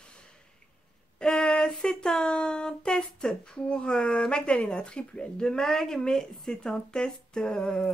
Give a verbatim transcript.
Euh, c'est un test pour euh, Magdalena Triple L de Mag, mais c'est un test... Euh,